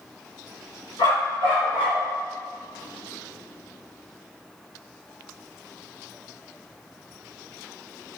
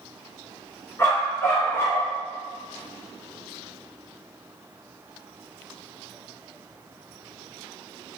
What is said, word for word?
(no speech)